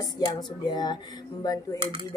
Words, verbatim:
yang sudah membantu Edi